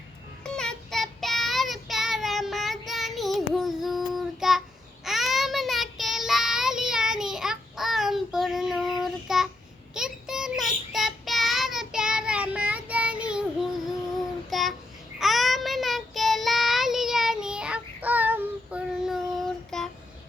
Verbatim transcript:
प्यार प्यारा मदनी हुजूर का आमना के लालियानी अक़म पर नूर का कितना प्यार प्यारा मदनी हुजूर का आमना के लालियानी अक़म पर नूर का